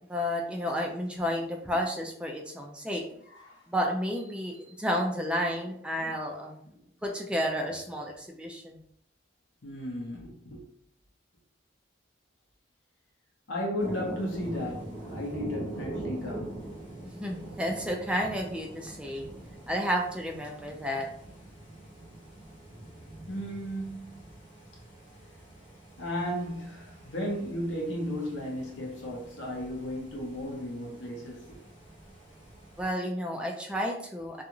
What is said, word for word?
but you know, I'm enjoying the process for its own sake. But maybe down the line, I'll um, put together a small exhibition. Hmm. I would love to see that. I need definitely come. That's so kind of you to say. I'll have to remember that. Hmm. And when you taking those landscape shots, are you going to more remote places? Well, you know, I try to.